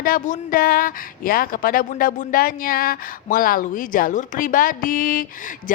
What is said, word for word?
kepada bunda, ya kepada bunda-bundanya melalui jalur pribadi.